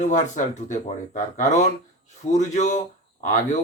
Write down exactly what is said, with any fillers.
Universal ট্রুথে পড়ে। তার কারণ সূর্য আগেও